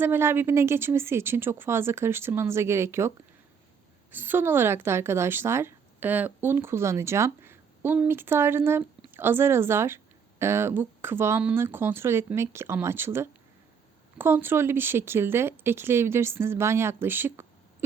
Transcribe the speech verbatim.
Malzemeler birbirine geçmesi için çok fazla karıştırmanıza gerek yok. Son olarak da arkadaşlar e, un kullanacağım. Un miktarını azar azar e, bu kıvamını kontrol etmek amaçlı kontrollü bir şekilde ekleyebilirsiniz. Ben yaklaşık